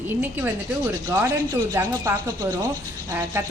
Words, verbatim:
இன்றைக்கி வந்துட்டு ஒரு கார்டன் டூர் தாங்க பார்க்க போகிறோம். கற்று